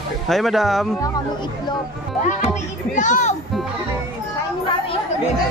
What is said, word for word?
Hi, madam. Wala kaming itlog. Wala kaming itlog.